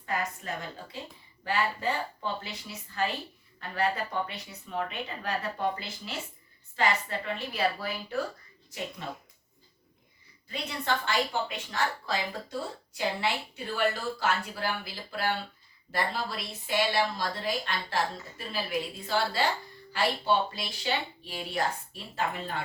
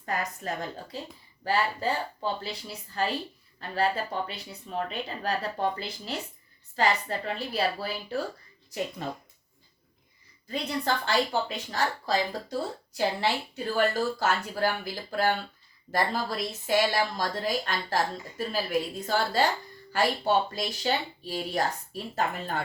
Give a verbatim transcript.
scarce level, okay, where the population is high and where the population is moderate and where the population is sparse. That only we are going to check now. Regions of high population are Coimbatore, Chennai, Tiruvallur, Kanjipuram, Viluppuram, Dharmaburi, Salem, Madurai and Tirunelveli. These are the high population areas in Tamil Nadu.